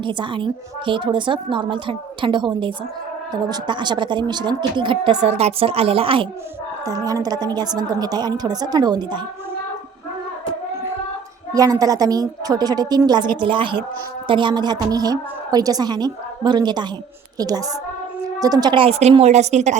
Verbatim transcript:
घ्यायचा आणि हे थोडंसं नॉर्मल थंड थंड होऊन द्यायचं. तर बघू शकता अशा प्रकारे मिश्रण किती घट्टसर दाटसर आलेलं आहे. तर यानंतर आता मी गॅस बंद करून घेत आहे आणि थोडंसं थंड होऊन देत आहे. यानंतर आता मी छोटे छोटे तीन ग्लास घेतलेले आहेत. तर यामध्ये आता मी हे पळीच्या सहाय्याने भरून घेत आहे हे ग्लास. जर तुमच्याकडे आईस्क्रीम मोल्ड असतील तर